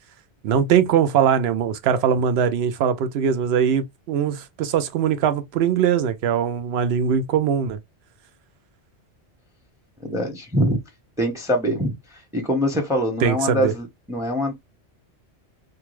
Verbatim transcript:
Não tem como falar, né? Os caras falam mandarim, a gente fala português, mas aí uns o pessoal se comunicava por inglês, né? Que é uma língua em comum, né? Verdade. Tem que saber. E como você falou, não é Tem que uma das, saber. não é uma